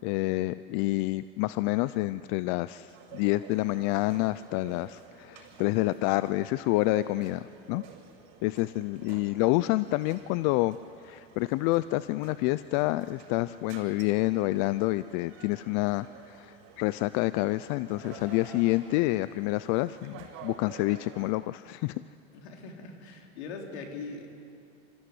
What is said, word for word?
eh, y más o menos entre las diez de la mañana hasta las tres de la tarde, esa es su hora de comida, ¿no? Ese es el, y lo usan también cuando, por ejemplo, estás en una fiesta, estás, bueno, bebiendo, bailando y te tienes una resaca de cabeza, entonces al día siguiente, a primeras horas, buscan ceviche como locos. Y eras que aquí